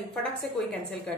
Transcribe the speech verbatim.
फटक से कोई कैंसिल कर